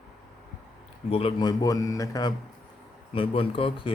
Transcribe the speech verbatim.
บวกหลักหน่วยบนนะครับหน่วยบนก็คือ